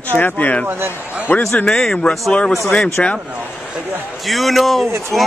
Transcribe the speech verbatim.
champion. What is your name, wrestler? What's the name, champ? Do you know?